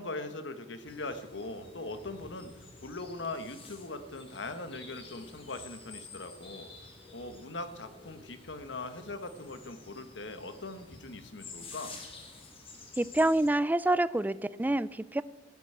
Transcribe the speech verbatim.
평론가의 해설을 되게 신뢰하시고 또 어떤 분은 블로그나 유튜브 같은 다양한 의견을 좀 참고하시는 편이시더라고. 어, 문학 작품 비평이나 해설 같은 걸 좀 고를 때 어떤 기준이 있으면 좋을까? 비평이나 해설을 고를 때는 비평